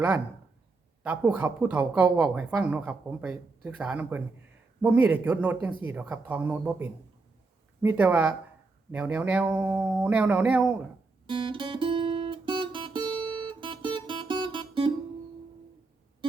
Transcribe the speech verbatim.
ล้านตาผู้ขับผู้เฒ่าเก่าเว้าให้ฟังเนาะครับผมไปศึกษานำเพิ่นบ่มีได้จดโน้ตจังซี่ดอกครับท่องโน้ตบ่เป็นมีแต่ว่าแนวแนวแนวแนวแนวแนว